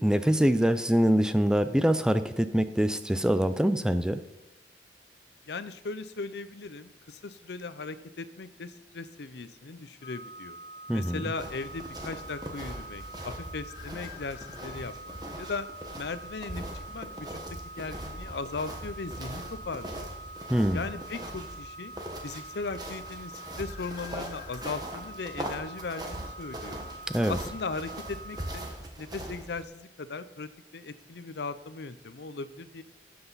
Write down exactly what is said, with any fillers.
Nefes egzersizinin dışında biraz hareket etmek de stresi azaltır mı sence? Yani şöyle söyleyebilirim, kısa süreli hareket etmek de stres seviyesini düşürebiliyor. Hı hı. Mesela evde birkaç dakika yürümek, hafif esneme egzersizleri yapmak ya da merdiven inip çıkmak vücuttaki gerginliği azaltıyor ve zihni toparlıyor. Hımm. Yani pek çok kişi fiziksel aktivitenin stres hormonlarını azalttığını ve enerji verdiğini söylüyor. Evet. Aslında hareket etmek de nefes egzersizi kadar pratik ve etkili bir rahatlama yöntemi olabilir diye.